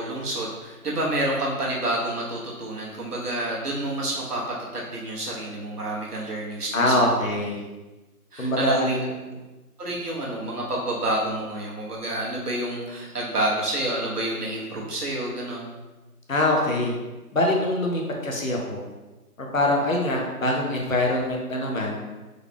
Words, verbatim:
lungsod, 'di ba meron kang panibagong matututunan. Kumbaga dun mo mas mapapatatag din yung sarili mo, marami kang learnings dun sa Ah, okey. Kumbaga ano ano rin yung ano, mga pagbabago mo ngayon? Kumbaga ano ba yung nagbago sa'yo, ano ba yung na-improve sa'yo, gano'n? ah, okey. Bale nung lumipat kasi ako or parang ayun nga, bagong environment na naman.